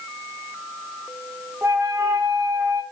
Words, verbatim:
(no speech)